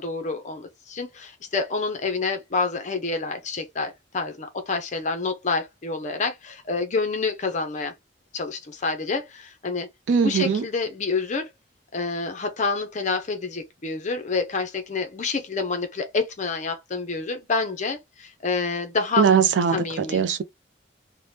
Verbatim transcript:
doğru olması için. İşte, onun evine bazı hediyeler, çiçekler tarzında, o tarz şeyler, notlar yollayarak, eee, gönlünü kazanmaya çalıştım sadece. Hani, I bu hı. şekilde bir özür, eee, hatanı telafi edecek bir özür ve karşıdakini bu şekilde manipüle etmeden yaptığım bir özür bence, eee, daha Daha sağlıklı samimi. diyorsun.